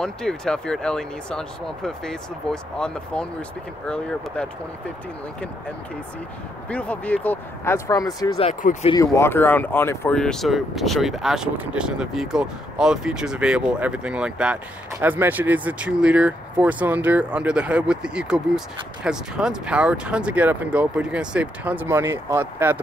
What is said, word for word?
I'm David Tuff here at L A Nissan. Just want to put a face to the voice on the phone. We were speaking earlier about that twenty fifteen Lincoln M K C. Beautiful vehicle. As promised, here's that quick video walk around on it for you so it can show you the actual condition of the vehicle, all the features available, everything like that. As mentioned, it's a two liter four cylinder under the hood with the EcoBoost. Has tons of power, tons of get up and go, but you're going to save tons of money at the